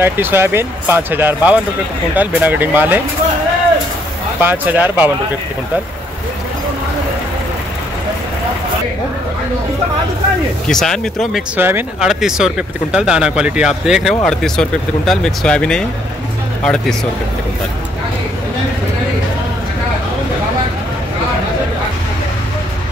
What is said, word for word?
Variety soybean पाँच हज़ार बावन रुपये प्रति कुंटल, बिना ग्रेडिंग माल है, पाँच हज़ार बावन रुपये प्रति कुंटल। किसान मित्रों मिक्स सोयाबीन अड़तीस सौ रुपये प्रति कुंटल, दाना क्वालिटी आप देख रहे हो, अड़तीस सौ रुपये प्रति कुंटल मिक्स सोयाबीन है, अड़तीस सौ रुपये प्रति कुंटल।